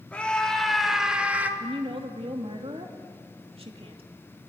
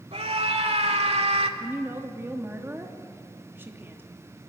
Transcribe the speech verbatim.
Can you know the real murderer? She can't.